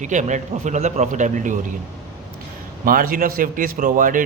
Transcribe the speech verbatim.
ठीक है, net profit मतलब प्रॉफिटेबिलिटी हो रही है। Margin of safety is provided